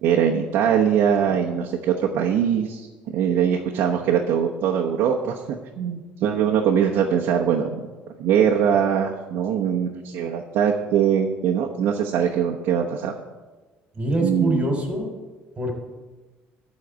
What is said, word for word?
era en Italia y no sé qué otro país, y de ahí escuchábamos que era to- toda Europa. Entonces uno comienza a pensar, bueno, guerra, ¿no? Un ciberataque, que no, no se sabe qué, qué va a pasar. Mira, es Y curioso